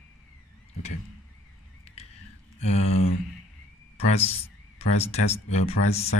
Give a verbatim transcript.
Okay. Uh, press press test uh, press